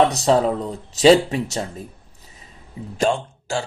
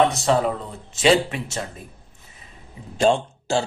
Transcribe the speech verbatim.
పాఠశాలలో చేర్పించండి. డాక్టర్